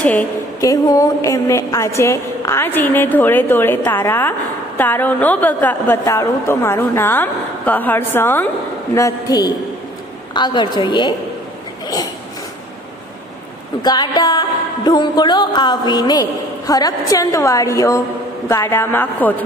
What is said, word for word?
છે કે હું એમને આજે આ જીને ધોળે ધોળે તારા તારો ન બતાડું તો મારું નામ કહળસંગ નથી. આગળ જોઈએ. ગાડા ઢૂંકળો આવીને હરકચંદ વાળીઓ ગાડામાં કોથળો